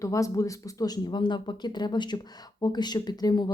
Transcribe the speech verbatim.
то у вас буде спустошення. Вам навпаки треба, щоб поки що підтримували